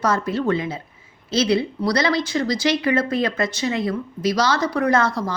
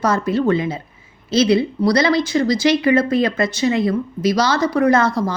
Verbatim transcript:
பார்ப்பில் உள்ளனர். இதில் முதலமைச்சர் விஜய் கிளப்பிய பிரச்சனையும் விவாத பொருளாக